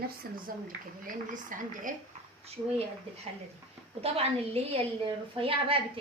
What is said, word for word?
نفس النظام اللي كده، لان لسه عندي ايه شويه قد الحله دي. وطبعا اللي هي الرفيعه بقى